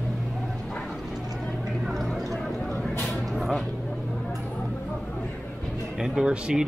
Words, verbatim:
Oh. Indoor seating.